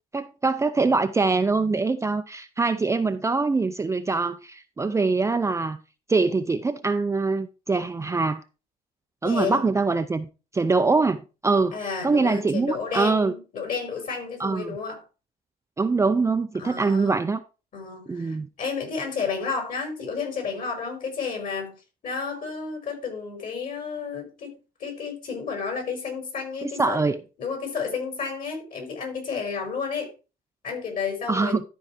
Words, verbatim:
các có các thể loại chè luôn để cho hai chị em mình có nhiều sự lựa chọn. Bởi vì á, là chị thì chị thích ăn ờ, chè hạt, ở ngoài Bắc người Chè ta gọi là chè chè đỗ à. Ừ, à, có nghĩa tức là là chị chè muốn đỗ đen, ờ đỗ đen, đỗ xanh cái thứ ờ ấy, đúng không ạ? đúng đúng đúng, chị thích ăn như vậy À, đó. ờ. Ừ. Em lại thích ăn chè bánh lọt nhá. Chị có thích ăn chè bánh lọt không? Cái chè mà nó cứ có từng cái ờ, cái cái cái chính của nó là cái xanh xanh ấy, Cái cái sợi. sợi. Đúng rồi, cái sợi xanh xanh ấy. Em thích ăn cái chè này lắm luôn ấy. Ăn cái đấy xong rồi